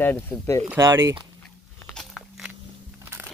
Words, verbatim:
It's a bit cloudy.